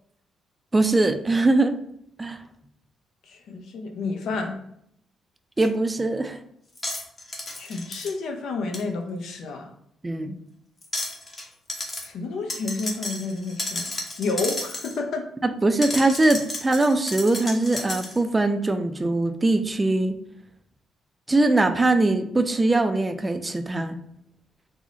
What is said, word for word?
不是，全世界米饭，也不是，全世界范围内都会吃啊。嗯，什么东西全世界范围内都会吃啊？油。它不是，它是它那种食物，它是呃不分种族、地区，就是哪怕你不吃肉，你也可以吃它。